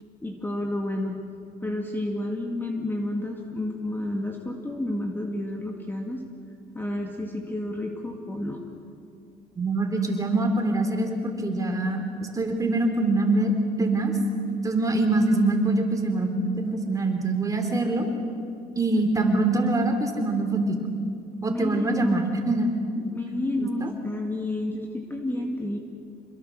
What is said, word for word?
y todo lo bueno. Pero si igual me, me mandas, me mandas foto, me mandas video de lo que hagas, a ver si sí quedó rico o no. Mejor dicho, ya me voy a poner a hacer eso porque ya estoy primero con un hambre tenaz, entonces, y más encima el pollo pues se demora un poquito de cocinar, entonces voy a hacerlo y tan pronto lo haga pues te mando fotico o te vuelvo a llamar.